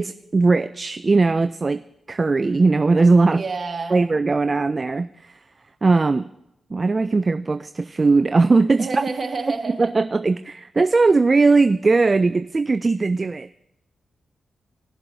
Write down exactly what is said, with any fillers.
it's rich, you know, it's like curry, you know, where there's a lot of yeah. flavor going on there. Um, why do I compare books to food all the time? Like, this one's really good. You can sink your teeth into it.